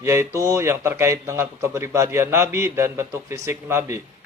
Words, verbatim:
yaitu yang terkait dengan kepribadian Nabi dan bentuk fisik Nabi.